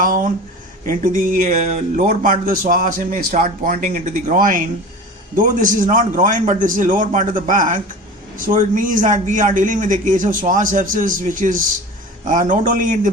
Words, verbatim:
down into the uh, lower part of the swas and may start pointing into the groin. Though this is not groin, but this is the lower part of the back. So it means that we are dealing with a case of swas sepsis, which is uh, not only in the